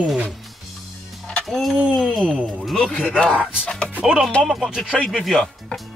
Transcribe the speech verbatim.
Oh, look at that. Hold on, Mom, I've got to trade with you.